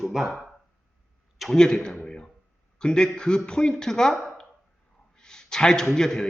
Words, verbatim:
만 정리가 됐다고 해요. 근데 그 포인트가 잘 정리가 되는